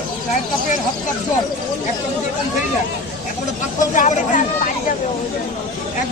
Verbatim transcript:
চার কাপের half cup জল একটা মতো কম হয়ে যায় এখন পাঁচ কাপ করে